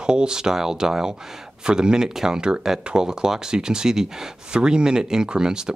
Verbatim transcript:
pull style dial for the minute counter at twelve o'clock. So you can see the three minute increments that